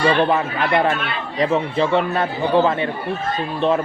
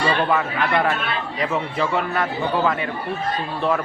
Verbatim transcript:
ভগবান রাধারানী এবং জগন্নাথ ভগবানের খুব সুন্দর